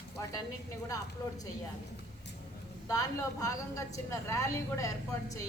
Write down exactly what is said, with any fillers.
వాటన్నిటిని కూడా అప్లోడ్ చేయాలి. దానిలో భాగంగా చిన్న ర్యాలీ కూడా ఏర్పాటు చేయాలి.